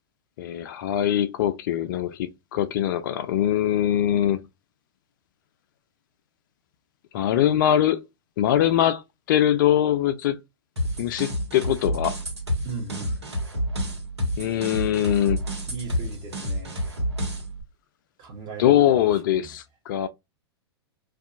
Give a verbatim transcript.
えー、肺呼吸の引っ掛けなのかな。うーん。丸々、丸まってる動物、虫ってことは、うんうん。うーん、いい数字ですね。考えがいい。どうですか。